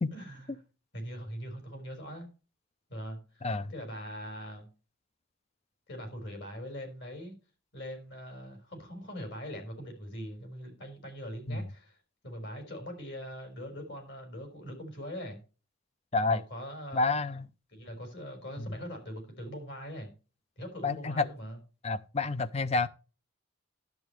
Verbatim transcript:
hình như hình như tôi không nhớ rõ nữa. Ờ, À, thế là bà thế là bà phù thủy bà ấy mới lên đấy, lên ờ, không không không hiểu bà ấy lẻn vào cung điện của gì, nhưng mà bao nhiêu bao nhiêu là lính ừ. gác, xong rồi bà ấy trộm mất đi ờ, đứa đứa con ờ, đứa đứa công chúa ấy này, Trời ơi, có ờ, ba kiểu như là có sự có ừ. sức mạnh phép thuật từ từ cái bông hoa ấy này, thì hấp thụ Ba cái bông ăn hoa thịt, ấy luôn mà. à ba ăn thịt hay sao?